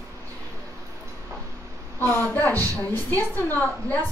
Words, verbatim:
А дальше, естественно, для